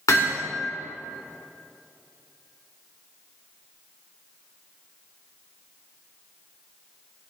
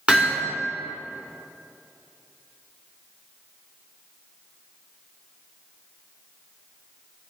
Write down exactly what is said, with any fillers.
(no speech)